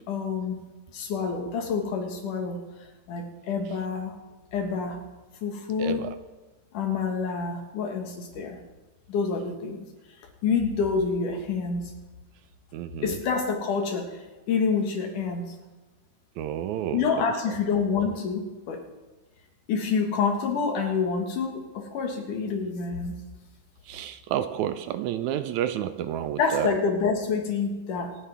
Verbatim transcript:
um swallow. That's what we call it, swallow. Like eba, eba, fufu, Ever. amala. What else is there? Those are the things. You eat those with your hands. It's that's the culture. Eating with your hands. You Oh, don't ask if you don't want to, but if you're comfortable and you want to, of course you can eat it with your hands. of course. I mean, there's, there's nothing wrong with That's that. like the best way to eat that.